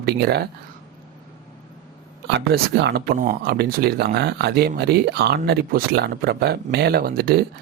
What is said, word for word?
அப்படிங்கிற அட்ரஸ்க்கு அனுப்பணும் அப்படின்னு சொல்லியிருக்காங்க. அதே மாதிரி ஆர்டினரி போஸ்ட்டில் அனுப்புகிறப்ப மேலே வந்துட்டு